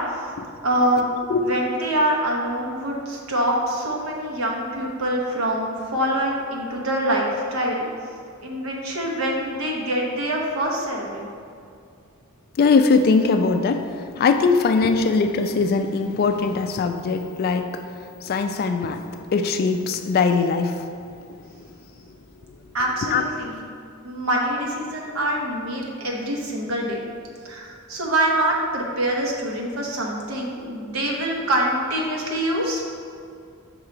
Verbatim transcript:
Uh, when they are unknown would stop so many young people from following into the lifestyle in which uh, when they get their first salary. Yeah, if you think about that, I think financial literacy is an important as subject like science and math. It shapes daily life. Absolutely. Money decisions are made every single day. So why not prepare the student for something they will continuously use?